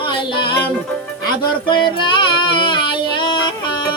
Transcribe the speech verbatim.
আদর কইরা